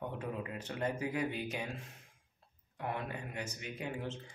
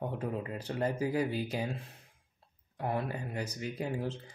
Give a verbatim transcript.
auto rotate. So like we can on, and guys we can use